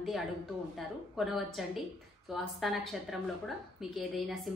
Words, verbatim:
అడుగుతూ ఉంటారు, కొనవచ్చండి. సో హస్త నక్షత్రంలో కూడా మీకు ఏదైనా